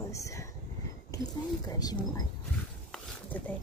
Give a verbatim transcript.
Kita yang guys yung ano. Ito tayo.